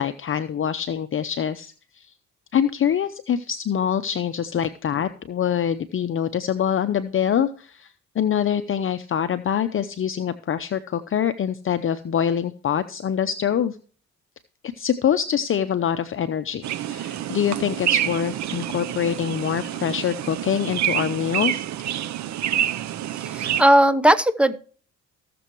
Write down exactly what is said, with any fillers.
like hand washing dishes. I'm curious if small changes like that would be noticeable on the bill. Another thing I thought about is using a pressure cooker instead of boiling pots on the stove. It's supposed to save a lot of energy. Do you think it's worth incorporating more pressure cooking into our meals? Um, that's a good